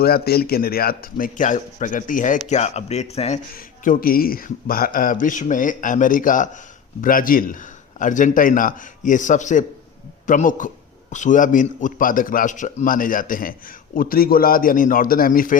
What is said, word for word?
सोया तेल के निर्यात में क्या प्रगति है, क्या अपडेट्स हैं, क्योंकि विश्व में अमेरिका, ब्राज़ील, अर्जेंटीना ये सबसे प्रमुख सोयाबीन उत्पादक राष्ट्र माने जाते हैं। उत्तरी गोलार्ध यानी नॉर्दर्न हेमिस्फीयर